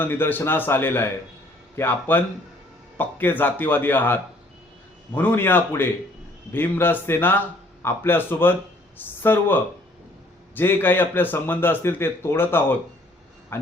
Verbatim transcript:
निदर्शनास आलेलं आहे की आपण पक्के जातीवादी आहात, म्हणून यापुढे भीमराज सेना आपल्यासोबत सर्व जे काही आपले संबंध असतील ते तोडत आहोत